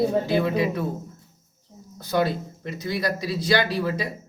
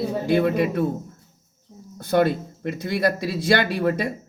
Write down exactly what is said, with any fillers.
D बटे to, sorry पृथ्वी का त्रिज्या डी बटे